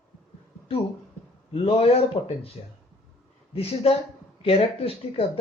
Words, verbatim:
to lower potential. This is the characteristic of the